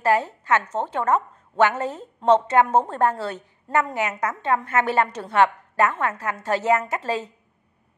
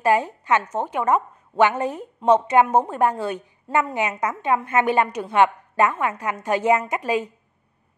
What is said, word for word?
tế thành phố Châu Đốc quản lý một trăm bốn mươi ba người, năm nghìn tám trăm hai mươi lăm trường hợp đã hoàn thành thời gian cách ly.